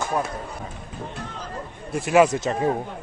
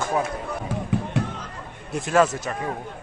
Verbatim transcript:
Foarte. Defilează ceaclăul.